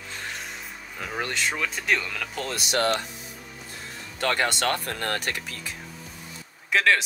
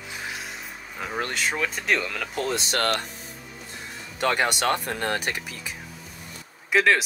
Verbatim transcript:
Not really sure what to do. I'm going to pull this uh, doghouse off and uh, take a peek. Good news.